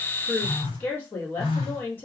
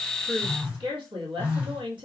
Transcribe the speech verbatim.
proved scarcely less annoying